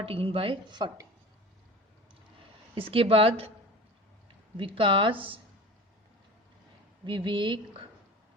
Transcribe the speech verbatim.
Fourteen by forty. इसके बाद विकास, विवेक,